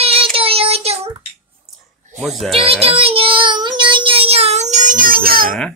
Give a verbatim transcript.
Moza. Moza.